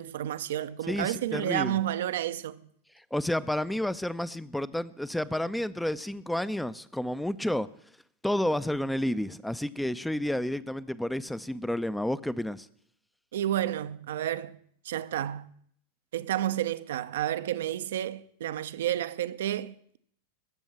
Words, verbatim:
información, como sí, que a veces no le damos valor a eso. O sea, para mí va a ser más importante, o sea, para mí dentro de cinco años, como mucho, todo va a ser con el iris. Así que yo iría directamente por esa sin problema. ¿Vos qué opinás? Y bueno, a ver, ya está. Estamos en esta. A ver qué me dice la mayoría de la gente